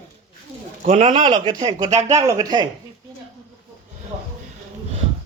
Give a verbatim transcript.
Còn nó nó là cái thèn, còn đắc đắc là cái thèn.